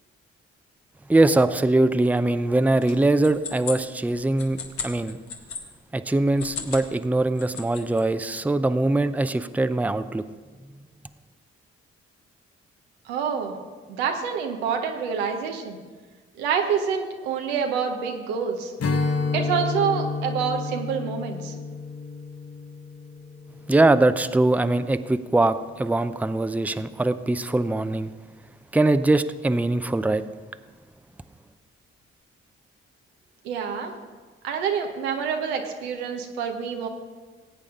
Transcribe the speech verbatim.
Yes, absolutely. I mean, when I realized I was chasing, I mean, achievements but ignoring the small joys, so the moment I shifted my outlook. Oh, that's an important realization. Life isn't only about big goals, it's also about simple moments. Yeah, that's true. I mean, a quick walk, a warm conversation, or a peaceful morning can adjust a meaningful ride. Yeah, another memorable experience for me was